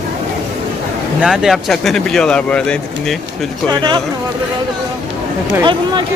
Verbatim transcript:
Nerede yapacaklarını biliyorlar bu arada etkinliği. Çocuk oyunu. Ay bunlar çok